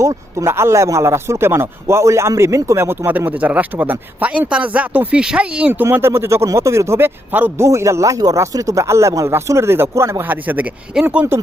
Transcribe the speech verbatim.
তোমরা আল্লাহ এবং আল্লাহ রাসূলকে মানো, ওয়া উল আমরি মিনকুম, এবং তোমাদের মধ্যে যারা রাষ্ট্রপ্রধান, ফা ইন তানাযাতুম ফি শাইইন, তোমাদের মধ্যে যখন মতবিরোধ হবে, ফারুদ্দুহু ইলাল্লাহি ওয়া রাসূলি, তোমরা আল্লাহ এবং আল্লাহ রাসূলের দিকে যাও, কোরআন এবং হাদিসের দিকে, ইন কুনতুম